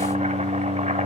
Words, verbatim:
(no speech)